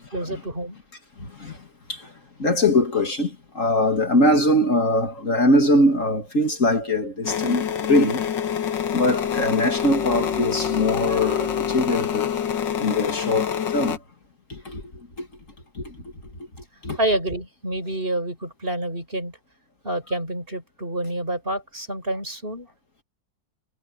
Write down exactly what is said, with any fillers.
closer to home? That's a good question. Uh, the Amazon, uh, the Amazon uh, feels like a distant dream, but a national park feels more achievable in the short term. I agree. Maybe uh, we could plan a weekend uh, camping trip to a nearby park sometime soon.